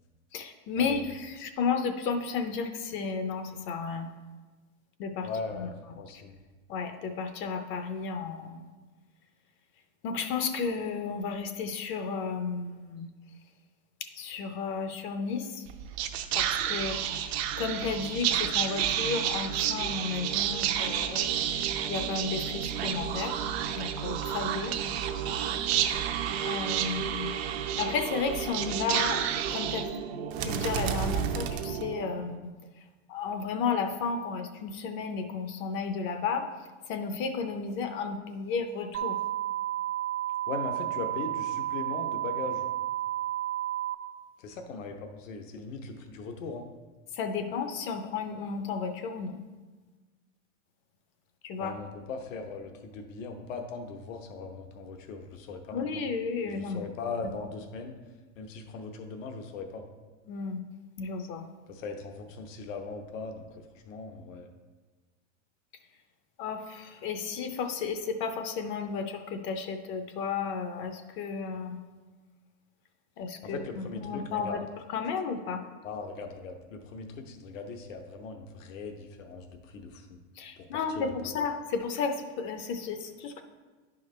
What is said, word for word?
Mais je commence de plus en plus à me dire que c'est non, ça sert à rien de Ouais, partir, ouais, moi aussi. heu, ouais, de partir à Paris en donc je pense qu'on va rester sur, hem, sur, heu, sur Nice parce que comme tu as dit que c'est en voiture, en train, à mon avis, heu, il y a quand même des frais supplémentaires, donc heu, trajet. Hem, après c'est vrai que si on y va, comme tu as pu me dire la dernière fois, tu sais, heu, en vraiment à la fin, qu'on reste une semaine et qu'on s'en aille de là-bas, ça nous fait économiser un billet retour. Ouais, mais en fait, tu vas payer du supplément de bagages. C'est ça qu'on n'avait pas pensé. C'est limite le prix du retour, hein. Ça dépend si on prend une, on monte en voiture ou non. Tu Ouais, mais on vois? peut pas faire euh, le truc de billet, on peut pas attendre de voir si on va remonter en voiture. Je le saurai pas Oui, maintenant. oui, Je oui, le non, saurai mais pas dans deux semaines. Même si je prends une voiture demain, je le saurai pas. hmm, je vois. Ça va être en fonction de si je la vends ou pas. Donc euh, franchement, ouais. Oh, et si forcé, c'est pas forcément une voiture que tu achètes toi, euh, est-ce que euh, est-ce En fait, que le premier on truc, monte en regarde. voiture quand même ou pas? Ah, regarde, regarde. Le premier truc, c'est de regarder s'il y a vraiment une vraie différence de prix de fou pour Non, partir c'est de pour là. ça. C'est pour ça que c'est c'est- c'est tout ce